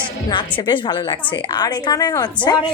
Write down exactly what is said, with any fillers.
নাচছে, বেশ ভালো লাগছে। আর এখানে হচ্ছে